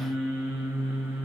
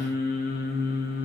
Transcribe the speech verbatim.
(no speech)